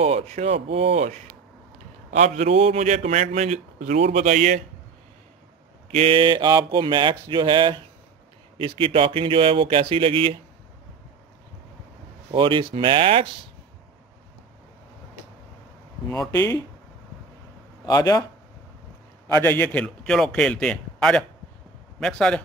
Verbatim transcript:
शाबाश। आप ज़रूर मुझे कमेंट में ज़रूर बताइए कि आपको मैक्स जो है इसकी टॉकिंग जो है वो कैसी लगी है। और इस मैक्स नोटी आजा आजा, ये खेलो, चलो खेलते हैं, आजा मैक्स आजा।